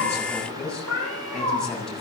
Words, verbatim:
eighteen seventy-four.